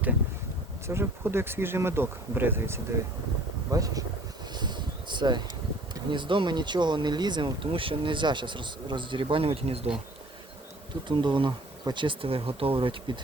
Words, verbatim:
Це вже, походу, як свіжий медок бризається, диви. Бачиш? Все. Гніздо ми нічого не ліземо, тому що не можна зараз роздерибанювати гніздо. Тут воно почистили, готовлять під